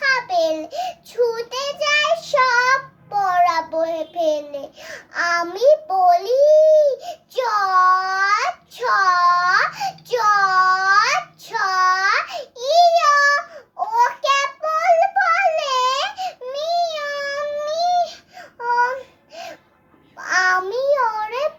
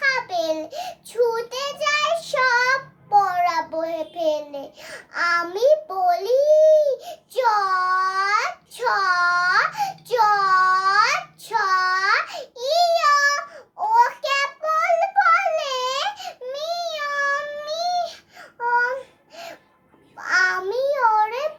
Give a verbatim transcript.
apple ছুতে যায় সব পড়াবো ফেলে আমি বলি চ ছ চ ছ ইয় ও কেবল বলে মিয় মি আমি ওরে